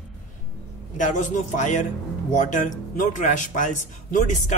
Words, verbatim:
There was no fire, water, no trash piles, no discard